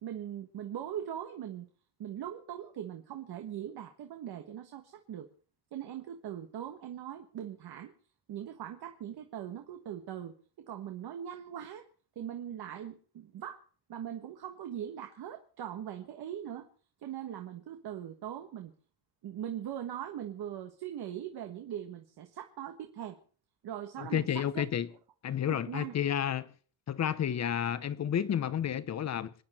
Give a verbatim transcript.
mình mình bối rối, mình mình lúng túng thì mình không thể diễn đạt cái vấn đề cho nó sâu sắc được. Cho nên em cứ từ tốn, em nói bình thản, những cái khoảng cách, những cái từ nó cứ từ từ. Chứ còn mình nói nhanh quá thì mình lại vấp và mình cũng không có diễn đạt hết trọn vẹn cái ý nữa. Cho nên là mình cứ từ tốn, mình mình vừa nói mình vừa suy nghĩ về những điều mình sẽ sắp nói tiếp theo. Rồi sau ok đó chị, ok chị, em hiểu rồi. À, chị à, thật ra thì à, em cũng biết, nhưng mà vấn đề ở chỗ là